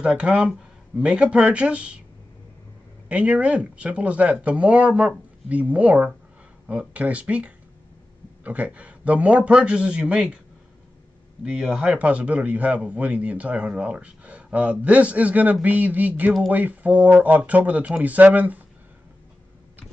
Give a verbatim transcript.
dot com, make a purchase, and you're in. Simple as that. The more, the more, uh, can I speak? Okay. The more purchases you make, the uh, higher possibility you have of winning the entire one hundred dollars. Uh, this is going to be the giveaway for October the twenty-seventh.